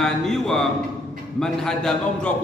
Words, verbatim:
Ni wa man hadama